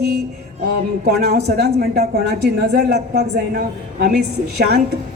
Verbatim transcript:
की कोणा हांव सदांच म्हणटा कोणाची नजर लागपाक जायना, आमी शांत